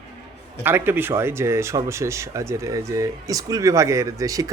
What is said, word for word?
আরেকটা বিষয় যে সর্বশেষ যে যে স্কুল বিভাগের যে শিক্ষা